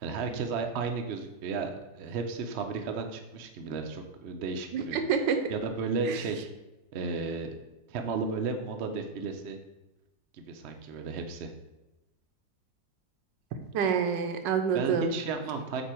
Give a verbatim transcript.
Yani herkes a- aynı gözüküyor. Ya hepsi fabrikadan çıkmış gibiler. Çok değişik duruyor. Ya da böyle şey e, temalı böyle moda defilesi gibi sanki böyle hepsi. He, Ben hiç anladım. şey yapmam.